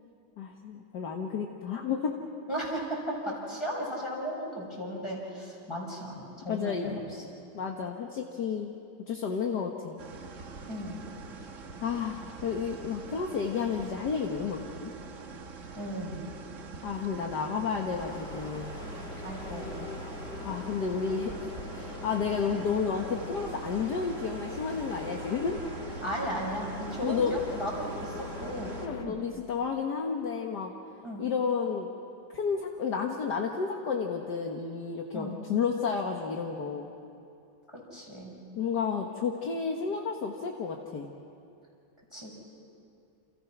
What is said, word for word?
아 별로 안 그립다. 아 취향이 사실 한 명만큼 좋은데 많지 않아. 맞아. 정말 별로 이 없어. 맞아. 솔직히 어쩔 수 없는 것 같아. 응. 아, 여기 막 프랑스 얘기하면 진짜 할 얘기 너무 많거든. 응. 아, 근데 나 나가봐야 돼가지고. 아이고. 아, 근데 우리 아, 내가 너무, 너무 너한테 프랑스 안 좋은 기억만 심어준 거 아니야, 지금? 아니야, 아니야. 뭐, 좋은 너, 기억도 나도 있었고. 너도 있었다고 하긴 하는데, 막, 응. 이런 큰 사건, 나한테도 나는 큰 사건이거든. 이, 이렇게 막 응. 둘러싸여가지고 이런 거. 그치. 뭔가 좋게 생각할 수 없을 것 같아. 그치.